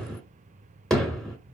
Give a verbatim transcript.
(no speech)